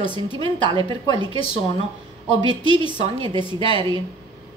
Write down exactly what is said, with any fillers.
sentimentale per quelli che sono obiettivi, sogni e desideri.